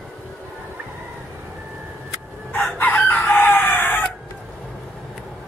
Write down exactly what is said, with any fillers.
(no speech)